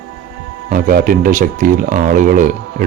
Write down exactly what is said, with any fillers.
ആ കാറ്റിൻ്റെ ശക്തിയിൽ ആളുകൾ